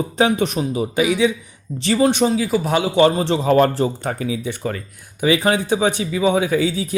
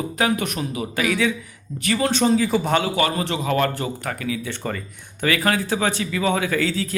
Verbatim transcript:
অত্যন্ত সুন্দর, তাই এদের জীবনসঙ্গী খুব ভালো কর্মযোগ হওয়ার যোগ তাকে নির্দেশ করে। তবে এখানে দেখতে পাচ্ছি বিবাহ রেখা এইদিকে